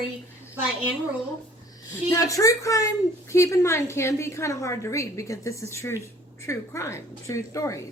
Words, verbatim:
by Ann Rule. She, now, true crime, keep in mind, can be kind of hard to read because this is true, true crime, true stories.